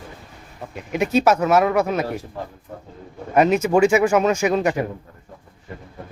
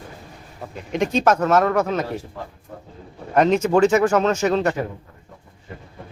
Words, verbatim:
ওকে, এটা কি পাথর, মার্বেল পাথর নাকি? আর নিচে বডি থাকবে সম্পূর্ণ সেগুন কাঠের।